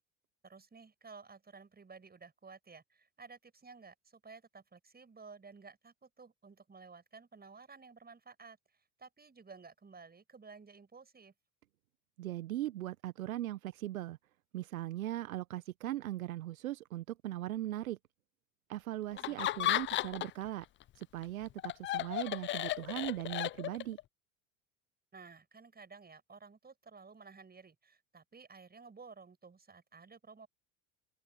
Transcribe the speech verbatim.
Terus nih, kalau aturan pribadi udah kuat ya, ada tipsnya nggak supaya tetap fleksibel dan nggak takut tuh untuk melewatkan penawaran yang bermanfaat, tapi juga nggak kembali ke belanja impulsif? Jadi buat aturan yang fleksibel. Misalnya alokasikan anggaran khusus untuk penawaran menarik. Evaluasi aturan secara berkala supaya tetap sesuai dengan kebutuhan dan nilai pribadi. Nah, kan kadang ya orang tuh terlalu menahan diri, tapi akhirnya ngeborong tuh saat ada promo.